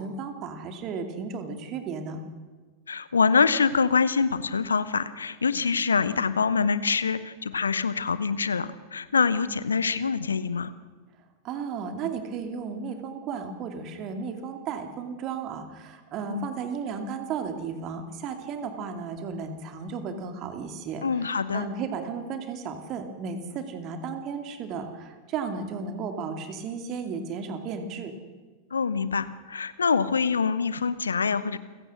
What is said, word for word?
存方法还是品种的区别呢？我呢是更关心保存方法，尤其是啊一大包慢慢吃，就怕受潮变质了。那有简单实用的建议吗？哦，那你可以用密封罐或者是密封袋封装啊，呃，放在阴凉干燥的地方。夏天的话呢，就冷藏就会更好一些。嗯，好嗯，的。可以把它们分成小份，每次只拿当天吃的，这样呢就能够保持新鲜，也减少变质。哦，明白。那我会用密封夹呀，或者